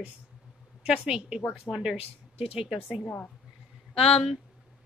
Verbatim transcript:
Trust me, it works wonders to take those things off. Um,